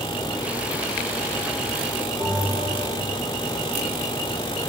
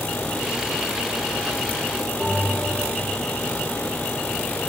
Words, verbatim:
(no speech)